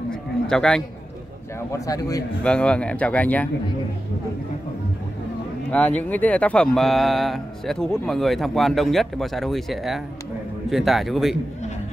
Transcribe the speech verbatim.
Chào các anh. Chào Bonsai Thú Y. Vâng vâng, em chào các anh nhé. Và những cái tác phẩm mà sẽ thu hút mọi người tham quan đông nhất thì Bonsai Thú Y sẽ truyền tải cho quý vị.